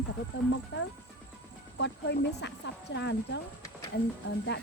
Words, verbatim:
តែទៅទៅមុខទៅគាត់ឃើញមានសាក់សពច្រើនអញ្ចឹង and um, that